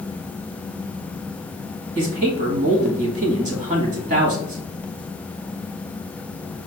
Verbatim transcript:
His paper molded the opinions of hundreds of thousands.